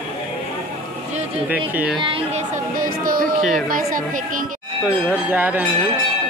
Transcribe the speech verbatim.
जो जो देखिए सब दोस्तों पैसा फेंकेंगे तो इधर जा रहे हैं।